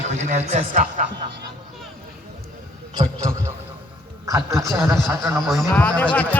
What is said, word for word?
খুঁজে নেওয়ার চেষ্টা। ছোট্ট খাদ্য চেহারা সাজানো মহিলা